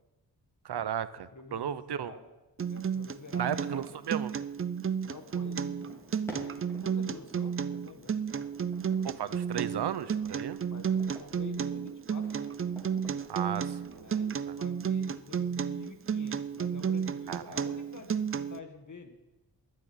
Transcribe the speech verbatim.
Caraca, pro novo ter um. Na época que lançou mesmo? Não foi. Quantas lançou? Pô, faz uns três anos por aí. Mas foi em dois mil e vinte e quatro. Ah, sim. Caraca. A única dificuldade dele